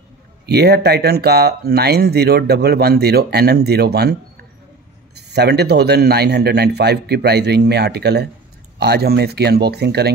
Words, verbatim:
ये है टाइटन का nine zero one one zero N M zero one, seventy thousand nine hundred ninety five की price range में article है। आज हम इसकी अनबॉक्सिंग करेंगे।